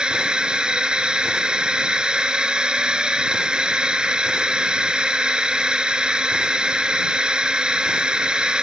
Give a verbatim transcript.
(no speech)